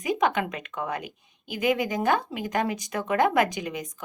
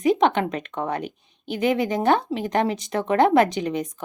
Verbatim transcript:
వేసి పక్కన పెట్టుకోవాలి. ఇదే విధంగా మిగతా మిర్చితో కూడా బజ్జీలు వేసుకోవాలి.